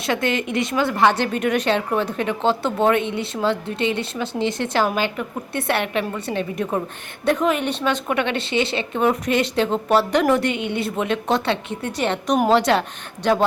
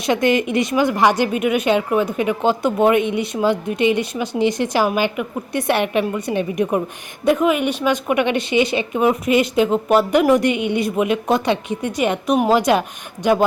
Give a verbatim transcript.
সাথে ইলিশ মাছ ভাজে ভিডিওটা শেয়ার করবো। দেখো এটা কত বড় ইলিশ মাছ, দুইটা ইলিশ মাছ নিয়ে এসেছে আমার, একটা কুটতেছে আর একটা আমি বলছি না ভিডিও করবো। দেখো ইলিশ মাছ কোটাকাটি শেষ, একেবারে ফ্রেশ। দেখো পদ্মা নদীর ইলিশ বলে কথা, খেতে যে এত মজা যা